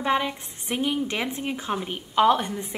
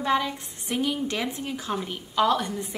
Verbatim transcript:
acrobatics, singing, dancing, and comedy all in the same